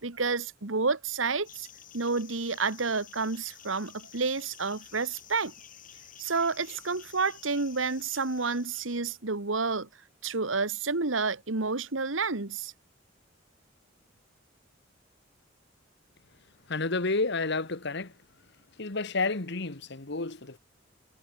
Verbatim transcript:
because both sides know the other comes from a place of respect. So it's comforting when someone sees the world through a similar emotional lens. Another way I love to connect is by sharing dreams and goals for the